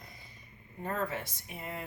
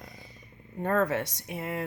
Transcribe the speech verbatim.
nervous and